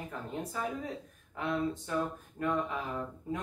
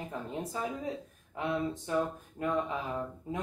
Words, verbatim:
on the inside of it. Um, so no, uh, no